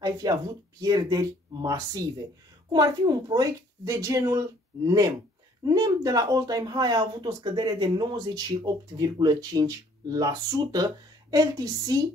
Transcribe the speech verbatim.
ai fi avut pierderi masive. Cum ar fi un proiect de genul N E M. N E M de la all-time high a avut o scădere de nouăzeci și opt virgulă cinci la sută, L T C